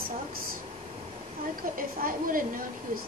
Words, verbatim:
Sucks. I could, if I would have known he was